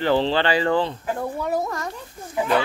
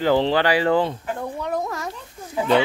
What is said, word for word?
Luồn qua đây luôn. Luồn qua luôn hả? Được.